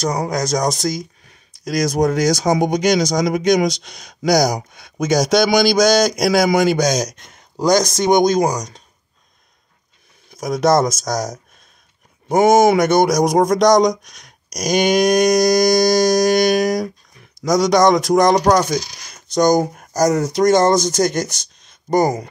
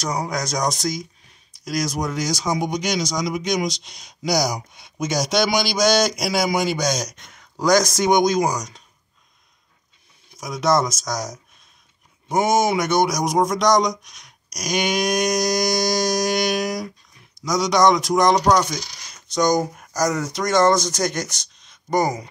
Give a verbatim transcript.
So, as y'all see, it is what it is. Humble beginnings, humble beginnings. Now, we got that money bag and that money bag. Let's see what we won for the dollar side. Boom, there go. That was worth a dollar. And another dollar, two dollar profit. So, out of the three dollars of tickets, boom.